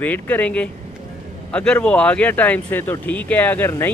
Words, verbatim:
Wait करेंगे। अगर वो आ गया टाइम से तो ठीक है, अगर नहीं